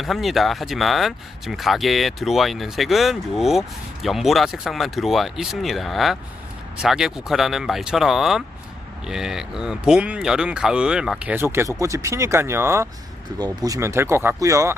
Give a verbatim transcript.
합니다. 하지만 지금 가게에 들어와 있는 색은 요 연보라 색상만 들어와 있습니다. 사계 국화라는 말처럼 예, 음, 봄, 여름, 가을 막 계속 계속 꽃이 피니까요. 그거 보시면 될 것 같고요.